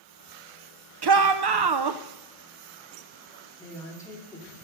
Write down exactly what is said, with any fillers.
Come on!